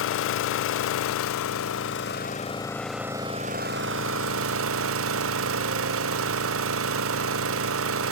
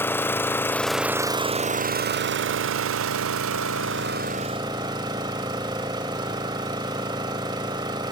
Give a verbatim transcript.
(no speech)